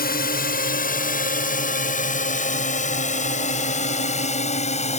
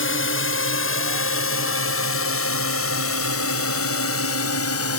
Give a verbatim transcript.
(no speech)